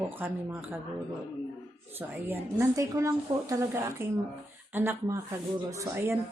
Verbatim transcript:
po kami mga kaguro. So ayan, nantay ko lang po talaga aking anak mga kaguro. So ayan